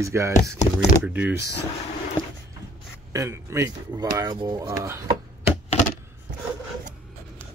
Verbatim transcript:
These guys can reproduce and make viable uh,